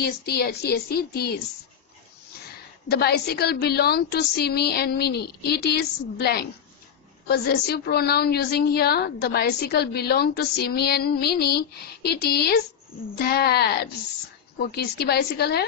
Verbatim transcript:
S T H E S E, these. The bicycle belonged to Simi and Mini. It is blank. Possessive pronoun using here. The bicycle belonged to Simi and Mini. It is theirs. वो किसकी bicycle है?